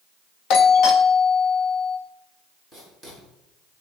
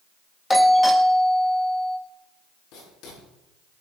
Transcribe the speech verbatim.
(no speech)